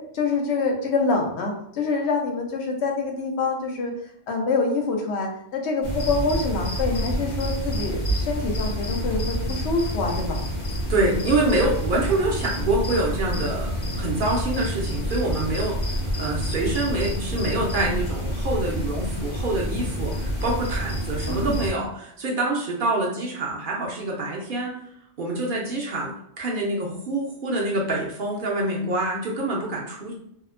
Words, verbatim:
就是这个这个冷呢，就是让你们就是在那个地方就是，呃，没有衣服穿，那这个不光光是浪费，还是说自己身体上觉得会会不舒服啊，对吧？对，因为没有完全没有想过会有这样的很糟心的事情，所以我们没有呃，随身没是没有带那种厚的羽绒服、厚的衣服，包括毯子，什么都没有。所以当时到了机场，还好是一个白天，我们就在机场看见那个呼呼的那个北风在外面刮，就根本不敢出